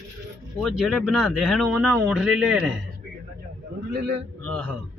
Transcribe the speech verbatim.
वो जेड़े बनाते हैं उन्हें ऊँट ले ले रहे हैं ऊँट ले ले आहो